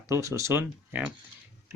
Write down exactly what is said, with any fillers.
satu susun ya.